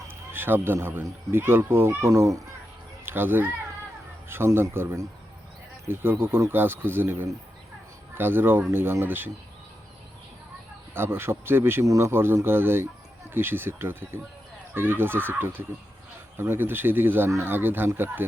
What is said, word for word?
সাবধান হবেন, বিকল্প কোনো কাজের সন্ধান করবেন, বিকল্প কোনো কাজ খুঁজে নেবেন। কাজের অভাব নেই বাংলাদেশে। আবার সবচেয়ে বেশি মুনাফা অর্জন করা যায় কৃষি সেক্টর থেকে, এগ্রিকালচার সেক্টর থেকে। আপনারা কিন্তু সেই দিকে যান না। আগে ধান কাটতেন,